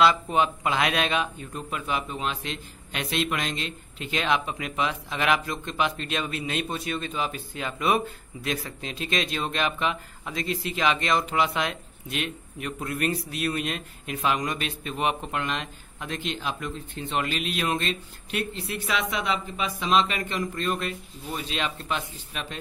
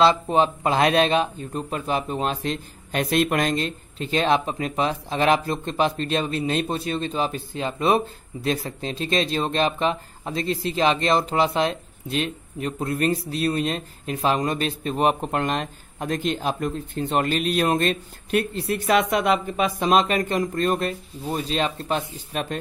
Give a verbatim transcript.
आपको आप पढ़ाया जाएगा यूट्यूब पर, तो आप लोग वहाँ से ऐसे ही पढ़ेंगे। ठीक है, आप अपने पास अगर आप लोग के पास पीडीएफ अभी नहीं पहुंची होगी तो आप इससे आप लोग देख सकते हैं। ठीक है, ये हो गया आपका। अब देखिए इसी के आगे और थोड़ा सा है, ये जो प्रूविंग्स दी हुई हैं इन फार्मूला बेस पे वो आपको पढ़ना है। अब देखिए आप लोग स्क्रीनशॉट ले लिए होंगे। ठीक, इसी के साथ साथ आपके पास समाकलन के अनुप्रयोग है, वो ये आपके पास इस तरफ है।